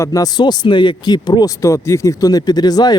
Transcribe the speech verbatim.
Насосні, які просто от їх ніхто не підрізає.